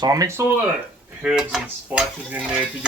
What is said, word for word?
So I mixed all the herbs and spices in there to